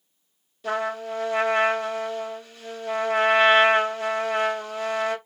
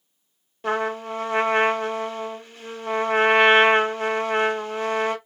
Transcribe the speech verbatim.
(no speech)